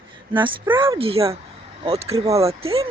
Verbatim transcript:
Насправді я відкривала тему